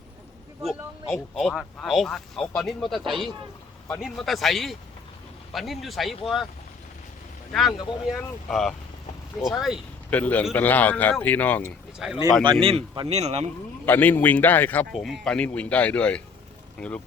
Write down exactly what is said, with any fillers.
เอาเอาเอาเอาปลานิ่นมาตะใสปลานิ่นมาตะใสปลานิ่นอยู่ใสพอจ้างกับพวกเมียนไม่ใช่เป็นเหลืองเป็นเล่าครับพี่น้องปลานิ่นปลานิ่นแล้วปลานิ่นวิ่งได้ครับผมปลานิ่นวิ่งได้ด้วย